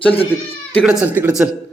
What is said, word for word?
चल चल तिकडे चल तिकडे चल